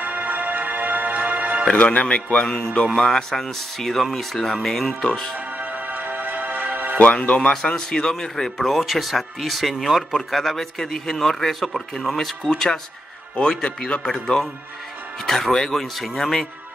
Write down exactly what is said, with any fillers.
Perdóname cuando más han sido mis lamentos, cuando más han sido mis reproches a ti, Señor, por cada vez que dije no rezo porque no me escuchas. Hoy te pido perdón y te ruego, enséñame